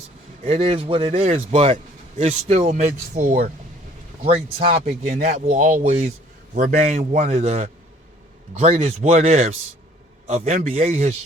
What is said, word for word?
It is what it is, but it still makes for great topic, and that will always remain one of the greatest what ifs of N B A history.